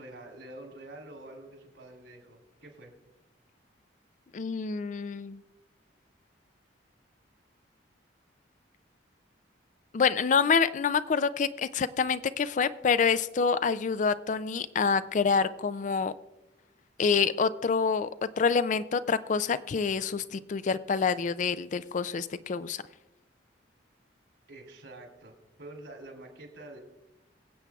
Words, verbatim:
Le da un regalo o algo que su padre le dejó. ¿Qué fue? Mm, bueno, no me, no me acuerdo qué exactamente qué fue, pero esto ayudó a Tony a crear como eh, otro, otro elemento, otra cosa que sustituya al paladio del, del coso este que usa. Exacto. Fue la, la maqueta